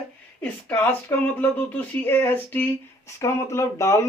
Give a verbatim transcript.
इस कास्ट का मतलब दो तो सी ए एस टी, इसका मतलब डाल